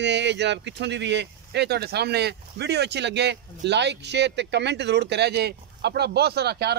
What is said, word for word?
जनाब कित्थों दी भी है ये तुहाडे सामने। वीडियो अच्छी लगे लाइक शेयर ते कमेंट जरूर करा जे। अपना बहुत सारा ख्याल